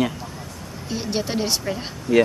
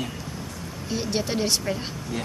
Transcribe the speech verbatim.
Iya, jatuh dari sepeda. Iya.